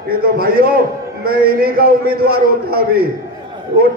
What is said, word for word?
ये तो भाइयों मैं इन्हीं का उम्मीदवार होता अभी।